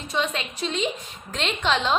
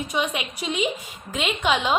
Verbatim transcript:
which was actually grey color